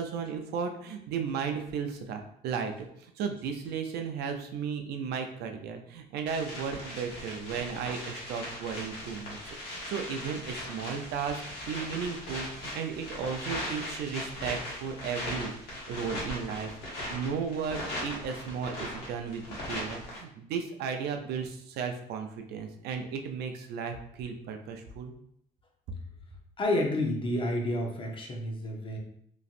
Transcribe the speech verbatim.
on effort, the mind feels ra- light. So this lesson helps me in my career, and I work better when I stop worrying too much. So even a small task feel meaningful, and it also teaches respect for every role in life. No work is small if done with care. This idea builds self-confidence and it makes life feel purposeful. I agree, the idea of action is a very